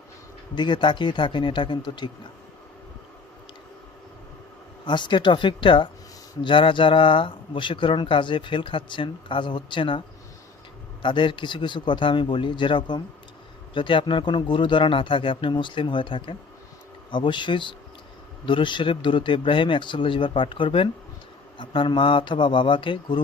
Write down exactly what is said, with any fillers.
দিকে তাকিয়ে থাকেন, এটা কিন্তু ঠিক না। আজকে টপিকটা যারা যারা বশীকরণ কাজে ফেল খাচ্ছেন, কাজ হচ্ছে না, তাদের কিছু কিছু কথা আমি বলি। যেরকম যদি আপনার কোনো গুরু দ্বারা না থাকে, আপনি মুসলিম হয়ে থাকেন, অবশ্যই দুরূদ শরীফ দুরূদ ইব্রাহিম একচল্লিশ বার পাঠ করবেন। আপনার মা অথবা বাবাকে গুরু